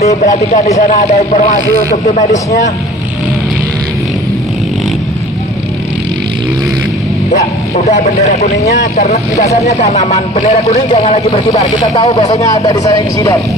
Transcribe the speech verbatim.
Perhatikan di sana ada informasi untuk tim medisnya. Ya, udah bendera kuningnya karena dasarnya kan aman. Bendera kuning jangan lagi berkibar. Kita tahu bahwasanya ada di sana insiden.